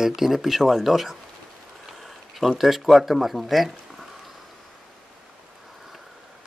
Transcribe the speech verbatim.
Tiene piso baldosa. Son tres cuartos más un den.